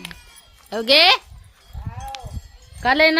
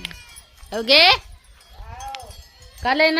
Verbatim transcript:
Okay? Kalian